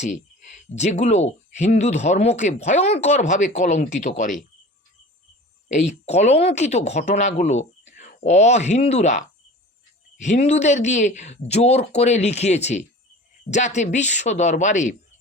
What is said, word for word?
আছে যেগুলো হিন্দু ধর্মকে ভয়ঙ্করভাবে কলঙ্কিত করে। এই কলঙ্কিত ঘটনাগুলো অহিন্দুরা হিন্দুদের দিয়ে জোর করে লিখিয়েছে, যাতে বিশ্ব দরবারে